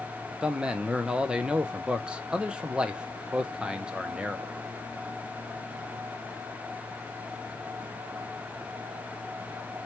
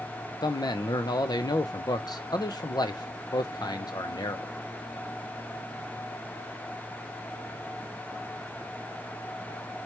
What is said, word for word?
Some men learn all they know from books, others from life. Both kinds are narrow.